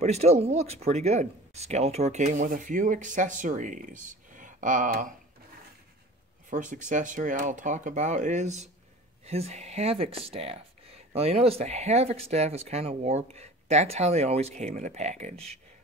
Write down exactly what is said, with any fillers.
but he still looks pretty good. Skeletor came with a few accessories. Uh, the first accessory I'll talk about is his Havoc Staff. Now you notice the Havoc Staff is kind of warped. That's how they always came in the package.